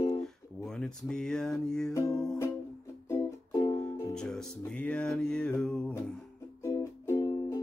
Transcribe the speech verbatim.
when it's me and you, just me and you.